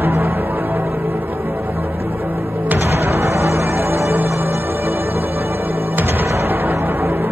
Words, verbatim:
(no speech)